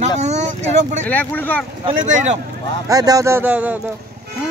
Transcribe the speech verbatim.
এরকম করে এলা কুড়ি কর বলে দে এরকম এই দাও দাও দাও দাও দাও